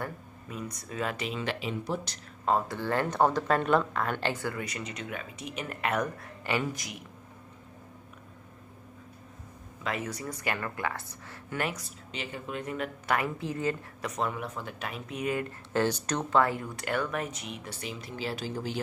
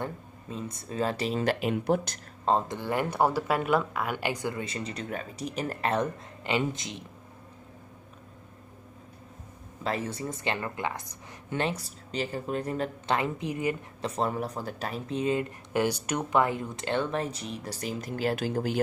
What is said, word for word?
means we are taking the input of the length of the pendulum and acceleration due to gravity in L and G by using a scanner class. Next, we are calculating the time period. The formula for the time period is two pi root L by G. The same thing we are doing over here.